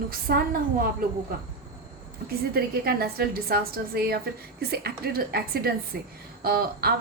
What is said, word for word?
नुकसान ना हो आप लोगों का किसी तरीके का नेचुरल डिसास्टर से या फिर किसी एक्सीडेंट से। आप